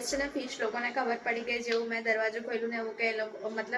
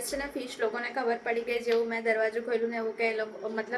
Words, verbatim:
છે ને ફિશ લોકોને ખબર પડી ગઈ જેવું મેં દરવાજો ખોલ્યું ને એવું કે એ લોકો મતલબ